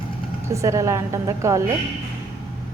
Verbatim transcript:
చూసారా ఎలా అంటుందో కాళ్ళు.